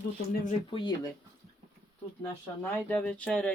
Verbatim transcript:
Тут вони вже й поїли. Тут наша Найда вечеря.